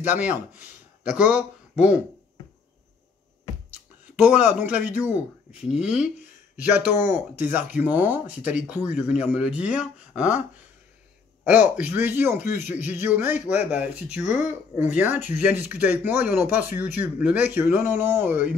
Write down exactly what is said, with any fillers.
de la merde. D'accord? Bon. Bon voilà, donc la vidéo est finie. J'attends tes arguments, si t'as les couilles de venir me le dire, hein. Alors, je lui ai dit en plus, j'ai dit au mec, ouais, bah, si tu veux, on vient, tu viens discuter avec moi et on en parle sur YouTube. Le mec, non, non, non, euh, il